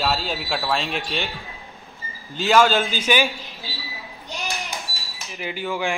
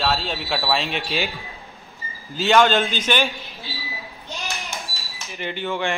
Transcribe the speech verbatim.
जारी अभी कटवाएंगे केक। ले आओ जल्दी से। रेडी हो गए हैं।